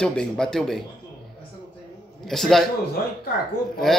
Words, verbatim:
Bateu bem, bateu bem. Essa daí. É.